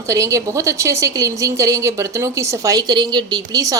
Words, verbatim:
करेंगे, बहुत अच्छे से क्लींजिंग करेंगे, बर्तनों की सफाई करेंगे, डीपली